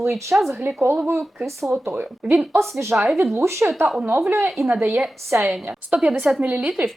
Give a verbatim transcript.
обличчя з гліколовою кислотою. Він освіжає, відлущує та оновлює і надає сяєння. сто п'ятдесят мілілітрів